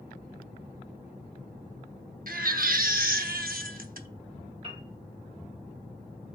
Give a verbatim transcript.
(no speech)